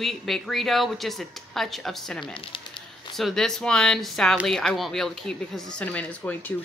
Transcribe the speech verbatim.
Sweet bakery dough with just a touch of cinnamon. So this one, sadly, I won't be able to keep because the cinnamon is going to